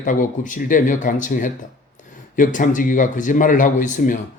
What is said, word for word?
다고 굽실대며 간청했다. 역참지기가 거짓말을 하고 있으며